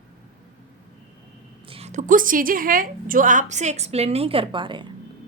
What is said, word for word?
तो कुछ चीज़ें हैं जो आपसे एक्सप्लेन नहीं कर पा रहे हैं।